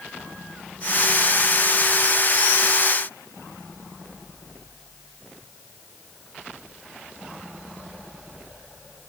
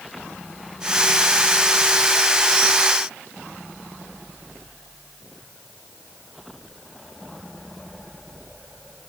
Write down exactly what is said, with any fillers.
(no speech)